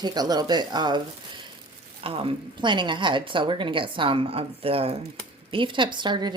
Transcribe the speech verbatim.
take a little bit of um, planning ahead. So we're going to get some of the beef tips started